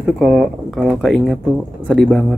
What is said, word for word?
Itu kalau kalau keinget tuh sedih banget.